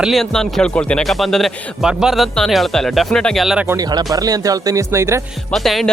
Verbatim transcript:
ಬರಲಿ ಅಂತ ನಾನು ಕೇಳ್ಕೊಳ್ತೀನಿ. ಯಾಕಪ್ಪ ಅಂತಂದರೆ ಬರಬಾರ್ದಂತ ನಾನು ಹೇಳ್ತಾ ಇಲ್ಲ, ಡೆಫಿನೆಟಾಗಿ ಎಲ್ಲರ ಅಕೌಂಟಿಗೆ ಹಣ ಬರಲಿ ಅಂತ ಹೇಳ್ತೀನಿ ಸ್ನೇಹಿತರೆ. ಮತ್ತು ಆ್ಯಂಡ್